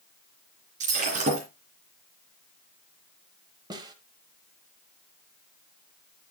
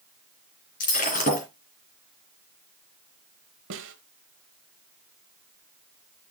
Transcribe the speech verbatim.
(no speech)